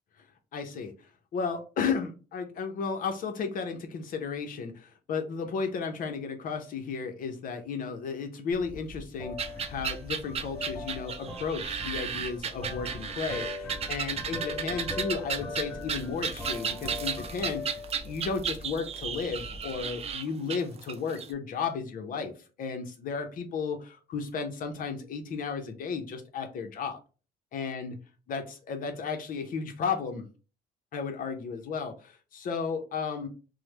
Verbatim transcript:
I see. Well, I, I well, I'll still take that into consideration. But the point that I'm trying to get across to you here is that, you know, that it's really interesting how different cultures, you know, approach the ideas of work and play. And in Japan too, I would say it's even more extreme because in Japan, you don't just work to live or you live to work. Your job is your life. And there are people who spend sometimes eighteen hours a day just at their job. And that's and that's actually a huge problem, I would argue as well. So, um,